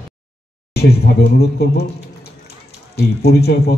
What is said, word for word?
বিশেষভাবে অনুরোধ করব এই পরিচয়পত্র